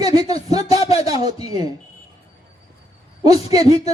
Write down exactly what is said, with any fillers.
के भीतर श्रद्धा पैदा होती है, उसके भीतर